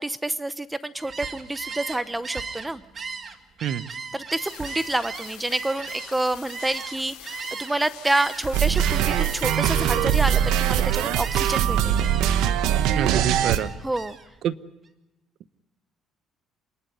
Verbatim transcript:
मोठी स्पेस नसली तरी आपण छोट्या कुंडीत सुद्धा झाड लावू शकतो ना. हं. तर तेच कुंडीत लावा तुम्ही जेणेकरून एक अ, म्हणता येईल की तुम्हाला त्या छोट्याशा कुंडीतून छोटंसं झाड जरी आलं तरी तुम्हाला त्याच्यातून ऑक्सिजन भेटेल. अगदी खरं. हो. खूप